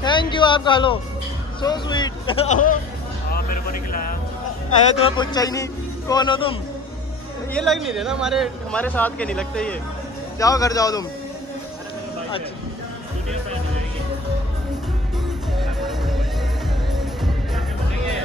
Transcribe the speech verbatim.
Thank you आपका, hello so sweet. हाँ मेरे को नहीं खिलाया। अरे तुम्हें पूछा ही नहीं कौन हो तुम, ये लग नहीं रहे ना हमारे हमारे साथ के नहीं लगते ये। जाओ घर जाओ तुम। अच्छा